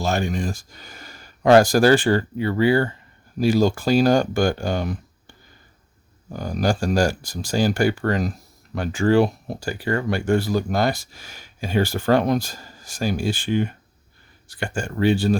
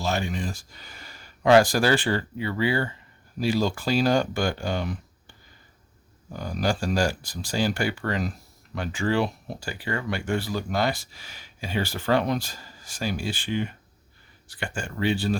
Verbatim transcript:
lighting is. All right, so there's your your rear. Need a little cleanup, but um, uh, nothing that some sandpaper and my drill won't take care of. Make those look nice. And here's the front ones. Same issue. It's got that ridge in the